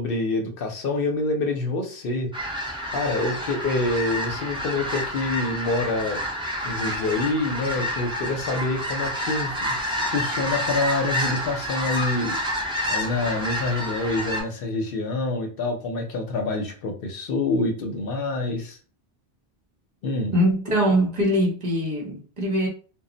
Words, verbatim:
sobre educação e eu me lembrei de você. Cara, eu que, eh, você me comentou que mora em Jundiaí, né? Que eu queria saber como é que funciona para a área de educação aí, aí na, nos arredores, aí nessa região e tal, como é que é o trabalho de professor e tudo mais. Hum, Então, Felipe, primeiro.